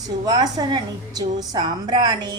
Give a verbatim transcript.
సువాసననిచ్చు సాంబ్రాణి